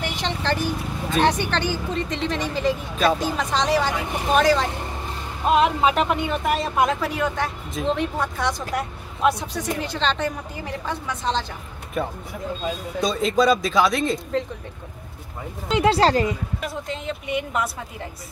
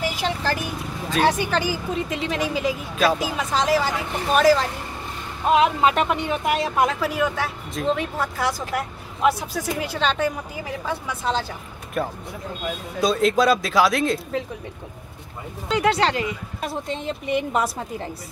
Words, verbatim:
Special कड़ी, ऐसी कड़ी पूरी दिल्ली में नहीं मिलेगी। खट्टी मसाले वाली, पकौड़े वाली। और मटर पनीर होता है या पालक पनीर होता है, वो भी बहुत खास होता है। और सबसे सिग्नेचर आइटम होती है मेरे पास मसाला चाप। क्या तो एक बार आप दिखा देंगे? बिल्कुल बिल्कुल, तो इधर से आ जाइए। होते हैं ये प्लेन बासमती राइस।